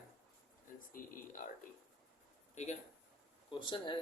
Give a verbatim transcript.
N C E R T. ठीक है, question है